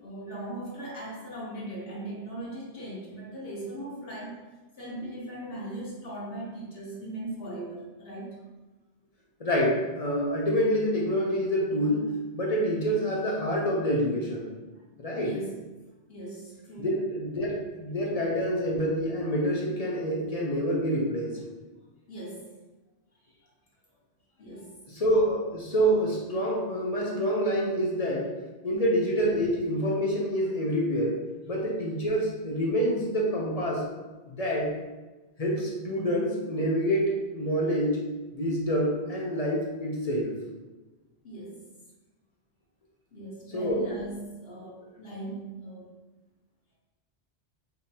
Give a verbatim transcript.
uh, long after apps are outdated and technology change, but the lesson of life, self-belief, and values taught by teachers remain forever, right? Right. Uh, ultimately, the technology is a tool, but the teachers are the heart of the education. Right. Yes, yes, Their, true. their, their guidance, empathy, and mentorship can can never be replaced. Yes, yes, So, so strong. Uh, my strong line is that in the digital age, information is everywhere, but the teachers remains the compass that helps students navigate knowledge, wisdom, and life itself. yes, yes. Very So, nice uh, line. Uh,